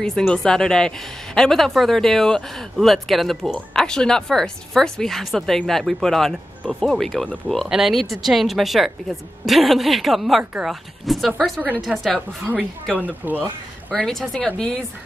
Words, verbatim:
every single Saturday. And without further ado, let's get in the pool. Actually, not first. First, we have something that we put on before we go in the pool. And I need to change my shirt because apparently I got marker on it. So first we're gonna test out before we go in the pool. We're gonna be testing out these